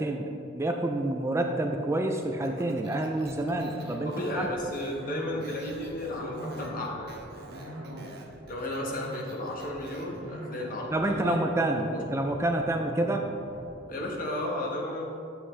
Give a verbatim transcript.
بياخد مرتب كويس في الحالتين، الاهلي والزمالك. طب انت في حاجه بس دايما تلاقيه بينقل على مرتب اعلى. لو انا مثلا بياخد عشرة مليون هتلاقي. طب انت لو مكانه، لو مكانه تعمل كده يا باشا؟ اه ده